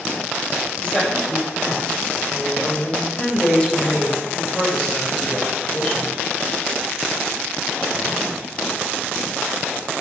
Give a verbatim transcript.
Second, ten days to make before the start of the application.